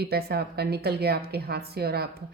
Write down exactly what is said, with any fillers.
पैसा आपका निकल गया आपके हाथ से और आप